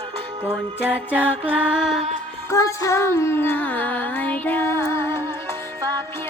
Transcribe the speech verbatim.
ก่อนจะจากลาก็ช่างง่ายได้